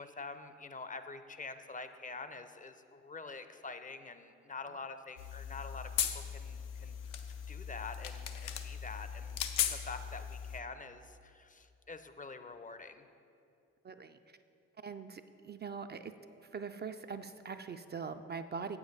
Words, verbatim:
with them, you know, every chance that I can is is really exciting, and not a lot of things or not a lot of people can can do that and, and be that, and the fact that we can is is really rewarding. Absolutely. And, you know, it, for the first, I'm s- actually still, my body